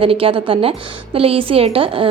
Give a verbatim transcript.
വേദനിക്കാതെ തന്നെ നല്ല ഈസി ആയിട്ട്